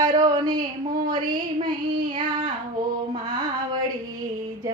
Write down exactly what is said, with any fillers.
ને મોરી મૈયા ઓ માવડી